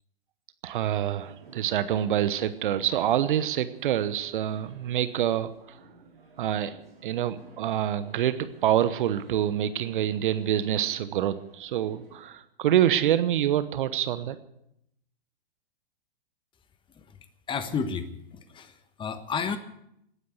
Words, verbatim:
uh, this automobile sector. So all these sectors uh, make a uh, you know uh, great powerful to making a Indian business growth. So could you share me your thoughts on that? Absolutely. Uh, I